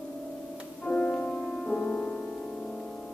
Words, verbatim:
(no speech)